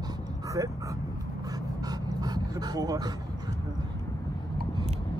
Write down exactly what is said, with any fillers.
Sit. Good boy.